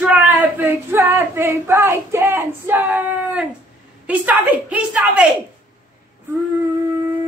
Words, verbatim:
Traffic, traffic, break dancer! He's stopping! He's stopping!